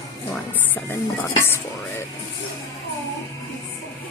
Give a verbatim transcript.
I want seven bucks for it.